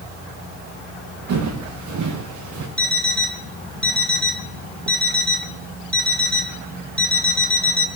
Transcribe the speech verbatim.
(no speech)